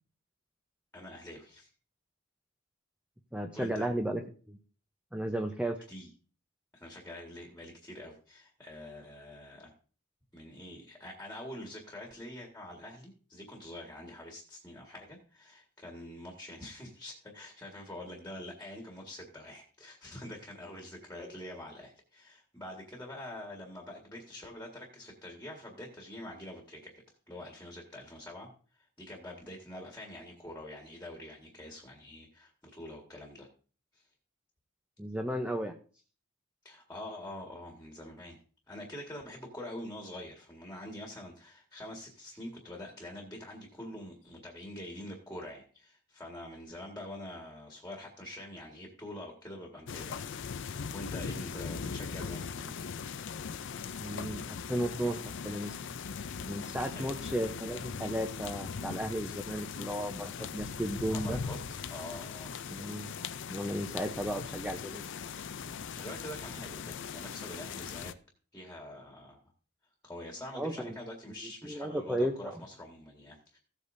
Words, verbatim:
انا اهلاوي. هتشجع وانت؟ الاهلي بقالك كتير. انا زملكاوي. كتير. انا بشجع الاهلي بقالي كتير قوي. آه من ايه، انا اول ذكريات ليا مع الاهلي زي كنت صغير، كان عندي حوالي ست سنين او حاجه. كان ماتش يعني مش مش عارف ينفع اقول لك ده ولا لا، يعني كان ماتش ستة واحد. ده كان اول ذكريات ليا مع الاهلي. بعد كده بقى لما بقى كبرت شويه بدات اركز في التشجيع، فبدايه تشجيعي مع جيل ابو تريكه كده اللي هو ألفين وستة ألفين وسبعة. دي كانت بقى بدايه ان انا ابقى فاهم يعني ايه كوره، ويعني ايه دوري، ويعني ايه كاس، ويعني ايه بطوله والكلام ده. من زمان قوي يعني. اه اه اه من زمان. انا كده كده بحب الكوره قوي من وانا صغير، فلما انا عندي مثلا خمس ست سنين كنت بدات، لان البيت عندي كله م- متابعين جيدين للكوره يعني. فانا من زمان بقى وانا صغير حتى مش فاهم يعني ايه بطوله او كده ببقى متابع. وانت ايه اللي انت بتشجع من امتى؟ من ألفين واتناشر كده مثلا، من ساعة ماتش ثلاثة ثلاثة بتاع الأهلي والزمالك اللي هو بركات جاب اه الجون ده. بركات. اه اه. مم. وأنا من ساعتها بقى بشجع الزمالك. الوقت ده كان حلو، كانت المنافسه بين الاهلي والزمالك فيها قويه صراحه، ما اه اكدبش عليك، كان انا دلوقتي مش في مش لعيبة حابب الوضع الكوره كويسة. في مصر عموما يعني.